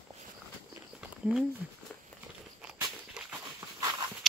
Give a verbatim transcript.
Mm.